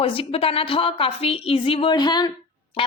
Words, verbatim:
Logic बताना था, काफ़ी ईजी वर्ड है।